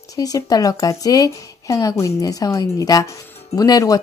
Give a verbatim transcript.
칠십 달러까지 향하고 있는 상황입니다. 모네로